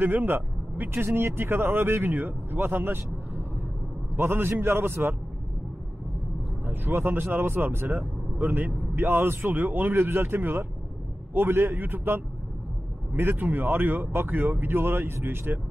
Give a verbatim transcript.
demiyorum da bütçesinin yettiği kadar arabaya biniyor. Şu vatandaş vatandaşın bir arabası var. Yani şu vatandaşın arabası var mesela. Örneğin bir arızası oluyor. Onu bile düzeltemiyorlar. O bile YouTube'dan medet umuyor, arıyor, bakıyor, videolara izliyor işte.